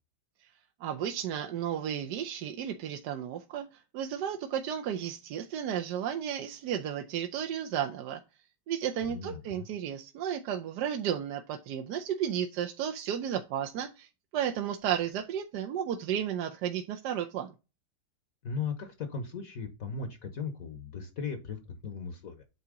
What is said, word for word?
Обычно новые вещи или перестановка вызывают у котенка естественное желание исследовать территорию заново. Ведь это не только Понятно. интерес, но и как бы врожденная потребность убедиться, что все безопасно, поэтому старые запреты могут временно отходить на второй план. Ну а как в таком случае помочь котенку быстрее привыкнуть к новым условиям?